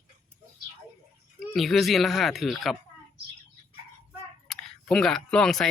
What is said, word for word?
นี่คือซีนราคาถือครับผมก็ลองใส่